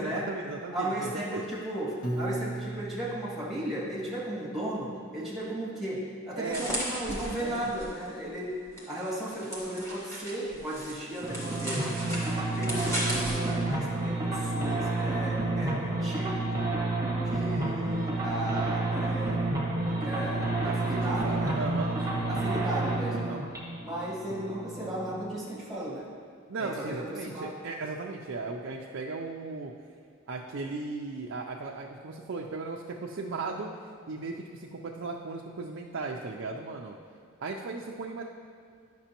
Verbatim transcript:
né? Ao mesmo tempo, tipo, ao mesmo tempo, tipo, ele tiver como uma família, ele tiver como um dono, ele tiver como o quê? Até que ele não, não vê nada, né? Ele, a relação afetuosa dele pode ser, pode existir até porque uma Não, exatamente. É, exatamente. É, o que a gente pega o, aquele. A, a, a, como você falou, a gente pega um negócio que é aproximado e meio que tipo, assim, completa as lacunas com coisas mentais, tá ligado, mano? A gente faz isso com